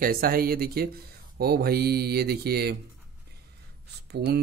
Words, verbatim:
कैसा है ये देखिए। ओ भाई ये देखिए स्पून